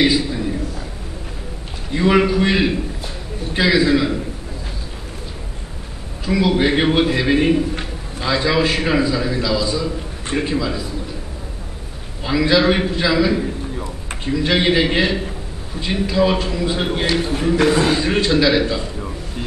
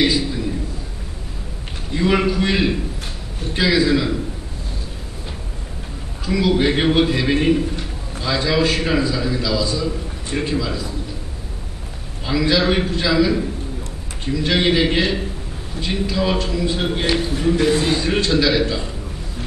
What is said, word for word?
있었거든요. 이월 구일 북경에서는 중국 외교부 대변인 마자오 시라는 사람이 나와서 이렇게 말했습니다. 왕자로의 부장은 김정일에게 후진타오 총설의 구두 메시지를 전달했다.